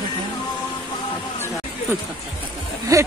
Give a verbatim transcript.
अच्छा